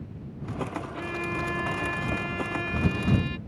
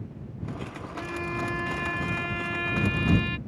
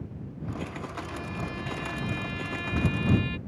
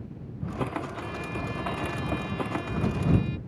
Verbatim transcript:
(no speech)